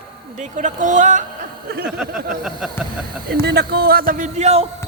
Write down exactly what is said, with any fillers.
Hindi ko nakuha. Hindi nakuha sa video.